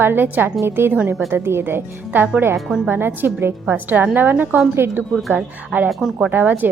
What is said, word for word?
পারলে চাটনিতেই ধনেপাতা দিয়ে দেয়। তারপরে এখন বানাচ্ছি ব্রেকফাস্ট। রান্নাবান্না কমপ্লিট দুপুরকার। আর এখন কটা বাজে